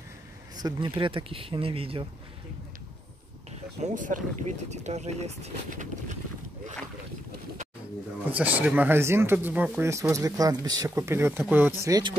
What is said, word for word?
В Днепре таких я не видел. Мусорник, видите, тоже есть. Вот зашли в магазин, тут сбоку есть возле кладбища. Купили вот такую вот свечку.